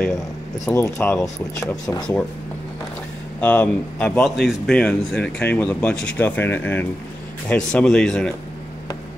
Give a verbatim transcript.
It's a little toggle switch of some sort. Um, I bought these bins and it came with a bunch of stuff in it, and it has some of these in it.